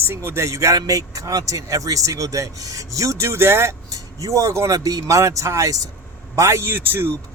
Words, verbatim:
single day. You got to make content every single day. You do that, you are going to be monetized by YouTube